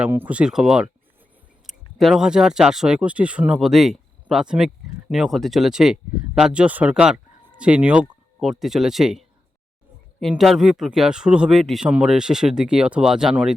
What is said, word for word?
এবং খুশির খবর, তেরো হাজার চারশো একুশটি শূন্যপদে প্রাথমিক নিয়োগ হতে চলেছে। রাজ্য সরকার সেই নিয়োগ করতে চলেছে। ইন্টারভিউ প্রক্রিয়া শুরু হবে ডিসেম্বরের শেষের দিকে অথবা জানুয়ারি